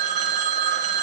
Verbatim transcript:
(no speech)